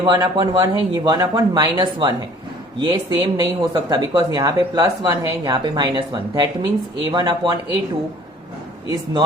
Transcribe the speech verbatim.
One upon one है, ये one upon minus one है, ये सेम नहीं हो सकता बिकॉज यहाँ पे प्लस वन है, यहाँ पे minus one. That means A one upon A two is not